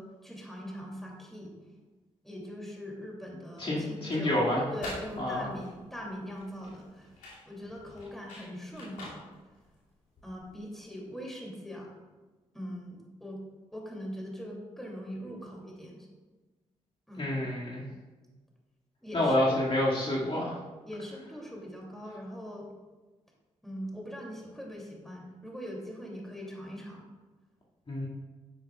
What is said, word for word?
去尝一尝 sake， 也就是日本的清清酒吗？对，用大米、啊、大米酿造的，我觉得口感很顺滑。呃，比起威士忌啊，嗯，我我可能觉得这个更容易入口一点。嗯。嗯那我倒是没有试过。也是度数比较高，然后，嗯，我不知道你喜会不会喜欢，如果有机会你可以尝一尝。嗯。